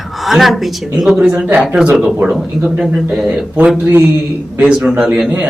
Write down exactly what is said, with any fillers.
చాలా అనిపించింది. ఇంకొక రీజన్ అంటే యాక్టర్స్ దొరకపోవడం, ఇంకొకటి ఏంటంటే పోయిటరీ బేస్డ్ ఉండాలి అని